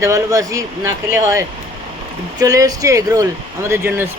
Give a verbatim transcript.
ভালোবাসি না খেলে হয়। চলে এসছে এগরোল আমাদের জন্য